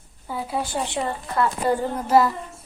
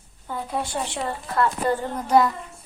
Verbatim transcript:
Arkadaşlar şu kartlarımı da